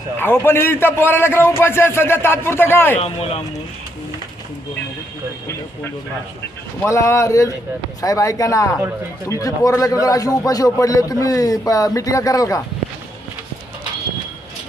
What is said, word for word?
अहो पण इथं पोराला करा उपास आहे सध्या तात्पुरतं काय तुम्हाला रे साहेब ऐका ना तुमची पोराला जर अशी उपाशी पडले तुम्ही मिटिंग कराल का